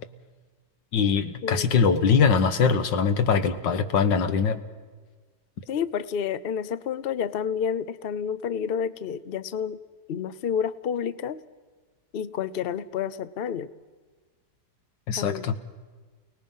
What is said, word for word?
Y casi que lo obligan a no hacerlo solamente para que los padres puedan ganar dinero. Sí, porque en ese punto ya también están en un peligro de que ya son unas figuras públicas y cualquiera les puede hacer daño. También. Exacto.